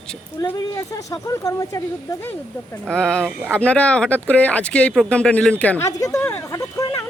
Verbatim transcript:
উলবেড়িয়া সকল কর্মচারীর উদ্যোগে এই উদ্যোগটা। আপনারা হঠাৎ করে আজকে এই প্রোগ্রামটা নিলেন কেন? আজকে তো হঠাৎ করে না,